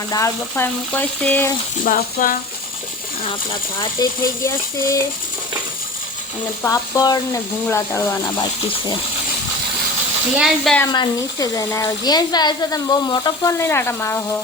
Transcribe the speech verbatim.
દાળ બફા મૂકાય છે બાફા આપણા ભાતે થઈ ગયા છે અને પાપડ ને ભૂંગળા તળવાના બાકી છે જીયાંશભાઈ અમારા નીચે જઈને આવ્યો જીયાંશભાઈ હશે તમે બહુ મોટો ફોન લઈને આટા મારો હો